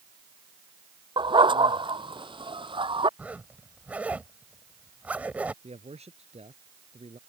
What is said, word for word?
We have worshipped death, the